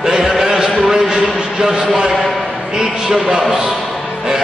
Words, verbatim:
They have aspirations just like each of us.